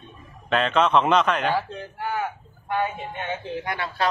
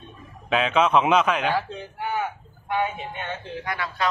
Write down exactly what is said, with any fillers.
แต่ก็ของนอกเท่าไหร่นะก็คือถ้าถ้าเห็นเนี่ยก็คือถ้านำเข้า